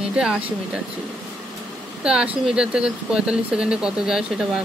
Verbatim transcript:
মিনিটে আশি মিটার ছিল। তো আশি মিটার থেকে পঁয়তাল্লিশ সেকেন্ডে কত যায় সেটা বার